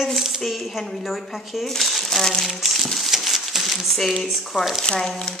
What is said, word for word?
This is the Henry Lloyd package, and as you can see it's quite a plain